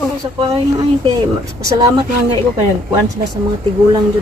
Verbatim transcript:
Sa kuha ay kay pasalamat nga nga iko kay kuan sila sa mga tigulang jud.